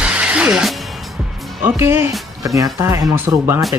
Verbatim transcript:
Iya. Oke, ternyata emang seru banget ya